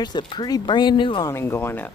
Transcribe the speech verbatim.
There's a pretty brand new awning going up.